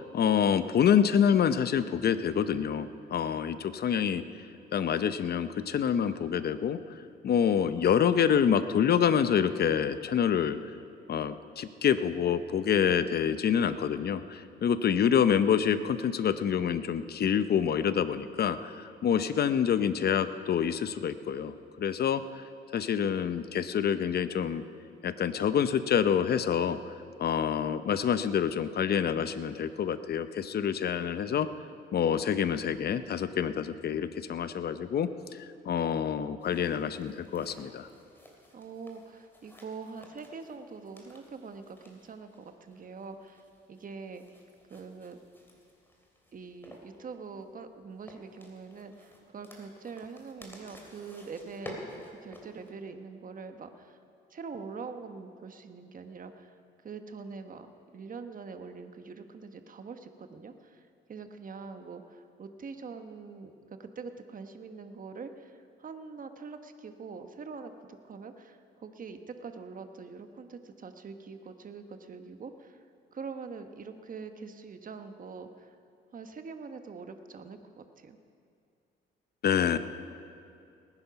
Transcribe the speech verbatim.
어 보는 채널만 사실 보게 되거든요. 어 이쪽 성향이 딱 맞으시면 그 채널만 보게 되고 뭐 여러 개를 막 돌려가면서 이렇게 채널을 어 깊게 보고 보게 되지는 않거든요. 그리고 또 유료 멤버십 콘텐츠 같은 경우에는 좀 길고 뭐 이러다 보니까 뭐 시간적인 제약도 있을 수가 있고요. 그래서 사실은 개수를 굉장히 좀 약간 적은 숫자로 해서 어 말씀하신 대로 좀 관리해 나가시면 될 것 같아요. 개수를 제한을 해서 뭐 세 개면 세 개, 다섯 개면 다섯 개 이렇게 정하셔 가지고 어 관리해 나가시면 될 것 같습니다. 어, 이거 한 세 개 정도도 생각해 보니까 괜찮을 것 같은 게요. 이게 그 이 유튜브 멤버십의 경우에는 그걸 결제를 해놓으면요, 그 레벨, 그 결제 레벨에 있는 거를 막 새로 올라오면 볼 수 있는 게 아니라 그 전에 막 일 년 전에 올린 그 유료 콘텐츠 다 볼 수 있거든요. 그래서 그냥 뭐 로테이션, 그러니까 그때그때 관심 있는 거를 하나 탈락시키고 새로 하나 구독하면 거기에 이때까지 올라왔던 유료 콘텐츠 다 즐기고 즐길 거 즐기고, 그러면은 이렇게 개수 유지하는 거 한 세 개만 해도 어렵지 않을 것 같아요. 네.